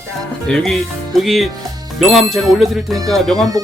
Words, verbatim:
네, 여기 여기 명함 제가 올려드릴 테니까 명함 보고